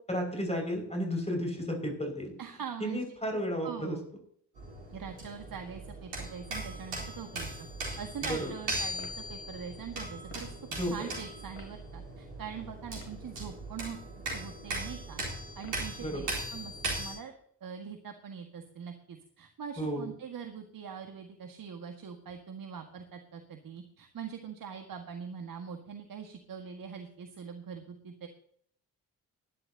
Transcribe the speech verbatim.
रात्री जागेल आणि दुसऱ्या दिवशीचा पेपर देईल. हे हां. मी फार वेळा वापरत हो. असतो. रात्रभर जागायचं, पेपर द्यायचा आणि त्याच्यानंतर झोपायचं. अजून बरोबर. रात्रभर जागायचं, पेपर द्यायचा आणि झोपायचं. खरंच खूप छान झोपायचं. टिप्स आहे बरं का. कारण बघा ना, तुमची झोप पण होत होते नाही का आणि तुमचे बरोबर. पेपर पण मस्त तुम्हाला अ, लिहिता पण येत असतील नक्कीच. मग असे हो. कोणते घरगुती आयुर्वेदिक असे योगाचे उपाय तुम्ही वापरतात का कधी? म्हणजे तुमच्या आई-बाबांनी म्हणा, मोठ्यांनी काही शिकवलेले हलके सुलभ घरगुती तरी?